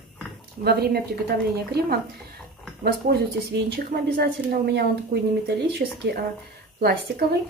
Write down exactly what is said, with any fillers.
Во время приготовления крема воспользуйтесь венчиком обязательно. У меня он такой не металлический, а пластиковый.